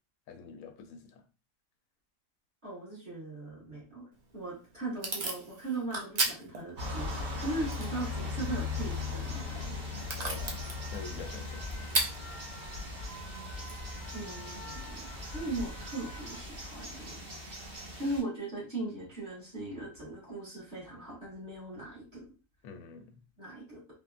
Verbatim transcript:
还是你比较不支持他？哦，我是觉得没有，我看东西都，我看动漫都不喜欢他的剧情，因为主要只是会有剧情。那你比较喜欢谁？嗯，没有特别喜欢的，就是我觉得《进击的巨人》是一个整个故事非常好，但是没有哪一个，嗯，哪一个